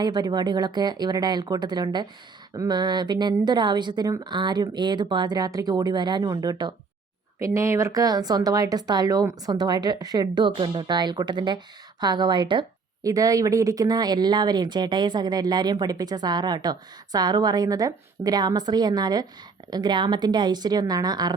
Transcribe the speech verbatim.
പരിപാടികളൊക്കെ ഇവരുടെ അയൽക്കൂട്ടത്തിലുണ്ട്. പിന്നെ എന്തൊരാവശ്യത്തിനും ആരും ഏത് പാതിരാത്രിക്ക് ഓടി വരാനും ഉണ്ട് കേട്ടോ. പിന്നെ ഇവർക്ക് സ്വന്തമായിട്ട് സ്ഥലവും സ്വന്തമായിട്ട് ഷെഡും ഒക്കെ ഉണ്ട് കേട്ടോ അയൽക്കൂട്ടത്തിൻ്റെ ഭാഗമായിട്ട്. ഇത് ഇവിടെ ഇരിക്കുന്ന എല്ലാവരെയും ചേട്ടായി സഹിതം എല്ലാവരെയും പഠിപ്പിച്ച സാറാണ് കേട്ടോ. സാറ് പറയുന്നത് ഗ്രാമശ്രീ എന്നാൽ ഗ്രാമത്തിൻ്റെ ഐശ്വര്യം എന്നാണ് അർത്ഥം.